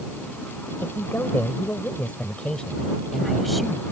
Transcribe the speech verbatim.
If you go there, you will witness the occasion, and I assure you,